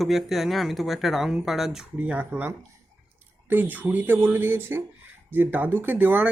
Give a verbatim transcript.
ছবি আঁকতে জানি, আমি তবু একটা রাউন্ড পাড়ার ঝুড়ি আঁকলাম। তো এই ঝুড়িতে বলে দিয়েছে যে দাদুকে দেওয়ার